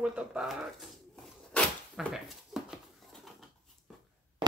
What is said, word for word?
with the box. Okay.